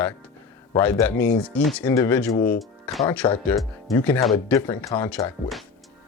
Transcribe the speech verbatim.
right? That means each individual contractor, you can have a different contract with.